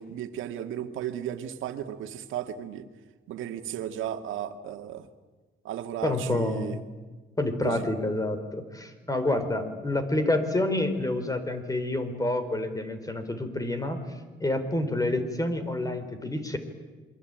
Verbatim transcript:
i miei piani almeno un paio di viaggi in Spagna per quest'estate, quindi magari inizierò già a, eh, a Fare un po', lavorarci un po' di così. pratica, esatto. No, guarda, le applicazioni le ho usate anche io un po', quelle che hai menzionato tu prima, e appunto le lezioni online che ti dicevo.